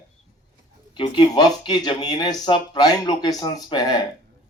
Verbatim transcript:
क्योंकि वक्फ की जमीनें सब प्राइम लोकेशंस पे हैं